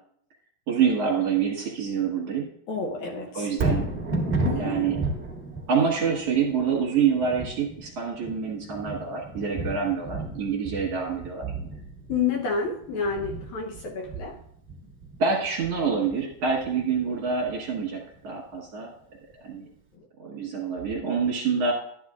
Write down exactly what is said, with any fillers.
Uzun yıllar buradayım, yedi sekiz yıldır buradayım. O! O Evet. yüzden, yani ama şöyle söyleyeyim, burada uzun yıllar yaşayıp İspanyolca bilmeyen insanlar da var. Bilerek öğrenmiyorlar. İngilizceye devam ediyorlar. Neden? Yani hangi sebeple? Belki şundan olabilir, belki bir gün burada yaşamayacak daha fazla. Eee, hani, o yüzden olabilir. Onun dışında